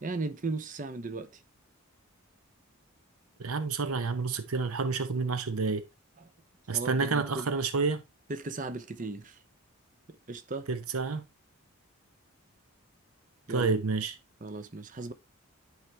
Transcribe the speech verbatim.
يعني اديني نص ساعة من دلوقتي. يا عم سرع يا عم، نص كتير، الحوار مش هياخد مني عشر دقايق. خلاص استناك انا يعني تل- اتأخر انا شوية. تلت ساعة بالكتير. قشطة. تلت ساعة. يلا. طيب ماشي. خلاص ماشي، حاسبك.